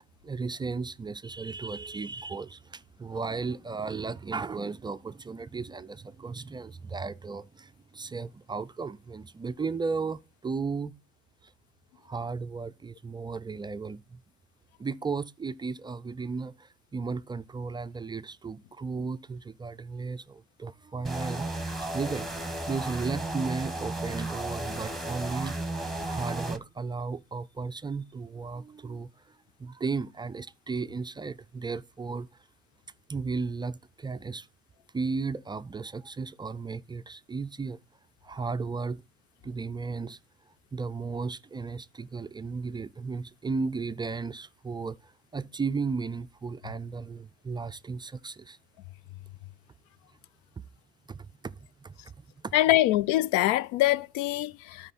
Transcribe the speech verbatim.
resilience necessary to achieve goals. While uh, luck influences the opportunities and the circumstances that uh, shape outcome, means between the two, hard work is more reliable because it is uh, within uh, human control and that leads to growth regardless of the final result. This luck may open doors, but only hard work allow a person to walk through them and stay inside. Therefore, will luck can speed up the success or make it easier. Hard work remains the most essential ingredient, means ingredients for achieving meaningful and the lasting success. And I noticed that that the